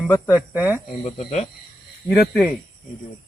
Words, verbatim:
എൺപത്തെട്ട് എൺപത്തെട്ട് ഇരുപത്തി ഇരുപത്തി